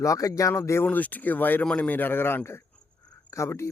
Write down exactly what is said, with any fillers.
లోక జ్ఞానం దేవుని దృష్టికి వైరం అని మీరు ఎరగరా అంటాడు. కాబట్టి